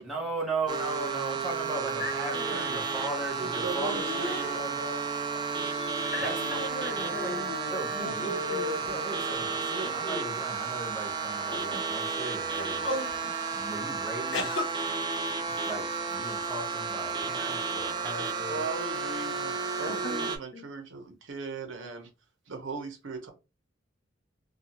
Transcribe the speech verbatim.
No, no, no, no. I'm talking about like a pastor, your father, did your father speak? That's not good. Yo, man, you can do this. I'm not even playing. I know everybody's playing about it. I'm serious, bro. When you raised, like, you were talking about parents or pastor. Well, I was raised, I was raised in the church as a kid, and the Holy Spirit taught